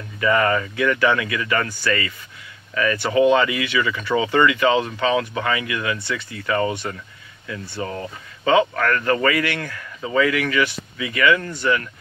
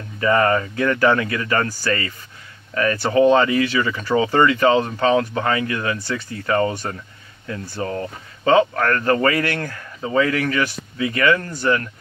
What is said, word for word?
and uh, get it done and get it done safe. Uh, it's a whole lot easier to control thirty thousand pounds behind you than sixty thousand. And so, well, uh, the waiting, the waiting just begins, and